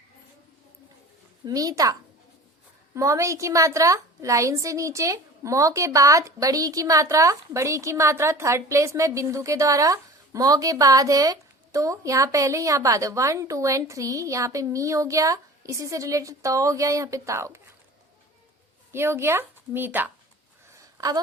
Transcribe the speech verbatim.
मीता। मौ में ई की मात्रा लाइन से नीचे, मौ के बाद बड़ी की मात्रा, बड़ी की मात्रा थर्ड प्लेस में बिंदु के द्वारा, मौ के बाद है तो यहाँ पहले यहाँ बाद है वन टू एंड थ्री, यहाँ पे मी हो गया, इसी से रिलेटेड त हो गया, यहाँ पे ता हो गया, ये हो गया मीता।